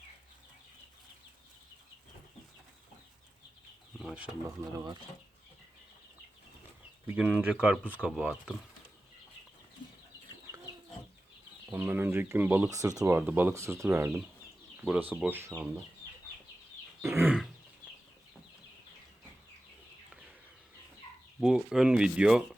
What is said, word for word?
Maşallahları var. Bir gün önce karpuz kabuğu attım. Ondan önceki gün balık sırtı vardı. Balık sırtı verdim. Burası boş şu anda. Bu ön video